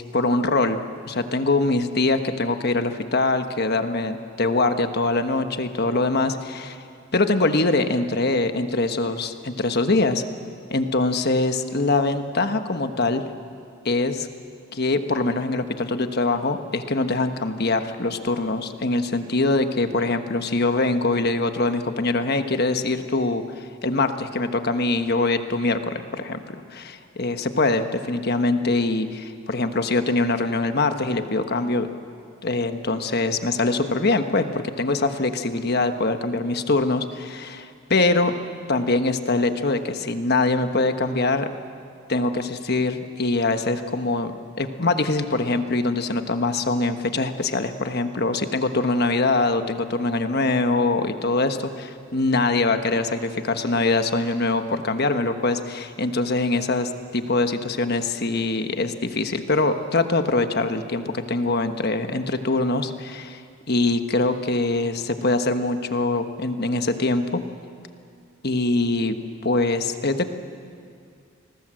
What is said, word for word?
por un rol. O sea, tengo mis días que tengo que ir al hospital, quedarme de guardia toda la noche y todo lo demás, pero tengo libre entre, entre esos, entre esos días. Entonces, la ventaja como tal es que, por lo menos en el hospital donde trabajo, es que nos dejan cambiar los turnos, en el sentido de que, por ejemplo, si yo vengo y le digo a otro de mis compañeros, hey, ¿quiere decir tú el martes que me toca a mí y yo voy tu miércoles, por ejemplo? Eh, se puede, definitivamente, y por ejemplo, si yo tenía una reunión el martes y le pido cambio, eh, entonces me sale súper bien, pues, porque tengo esa flexibilidad de poder cambiar mis turnos, pero también está el hecho de que si nadie me puede cambiar, tengo que asistir y a veces como es más difícil, por ejemplo, y donde se nota más son en fechas especiales, por ejemplo, si tengo turno en Navidad o tengo turno en Año Nuevo y todo esto, nadie va a querer sacrificar su Navidad, su Año Nuevo por cambiármelo, pues. Entonces en esas tipo de situaciones sí es difícil, pero trato de aprovechar el tiempo que tengo entre, entre turnos y creo que se puede hacer mucho en, en ese tiempo y pues es de